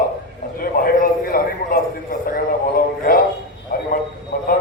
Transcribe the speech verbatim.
महाराष्ट्रातील आणि मोठा असतील तर सगळ्यांना बोलावून घ्या आणि मतदान